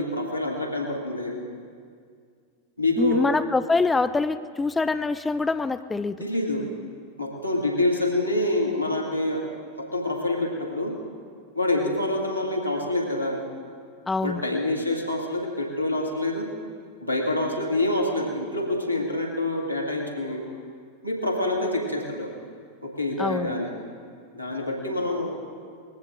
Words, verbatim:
Profile అలా కనపడుతుంది. మీకు హ్మ్. మన ప్రొఫైల్ అవతల వ్యక్తి చూసాడన్న విషయం గూడా మనకు తెలీదు. తెలీదు. మొత్తం డీటెయిల్స్ అన్నీ మనకి మొత్తం ప్రొఫైల్ పెట్టినప్పుడు, వాడు ఎందుకు ఫాలో అవుతున్నాడో నీకు అవసరం లేదు కదా! వాడు అవును. టైమ్ వేస్ట్ చేసుకోవసరం లేదు, పెట్రోల్ అవసరం లేదు, భయపడవసరం లేదు, ఏం అవసరం లేదు. ఇంట్లో కూర్చొని ఇంటర్నెట్‌లో డేటా ఇచ్చుకొని, మీ ప్రొఫైల్ అంతా చెక్ చేస్తాడు. ఓకే. ఇతనేనా అవును. అని. దాన్ని బట్టి మనం